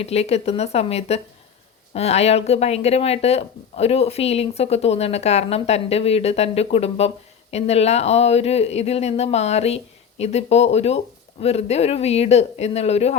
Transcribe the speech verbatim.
വീട്ടിലേക്ക് എത്തുന്ന സമയത്ത് അയാൾക്ക് ഭയങ്കരമായിട്ട് ഒരു ഫീലിങ്സൊക്കെ തോന്നുന്നുണ്ട്. കാരണം തൻ്റെ വീട്, തൻ്റെ കുടുംബം എന്നുള്ള ആ ഒരു ഇതിൽ നിന്ന് മാറി ഇതിപ്പോൾ ഒരു വെറുതെ ഒരു വീട് എന്നുള്ളൊരു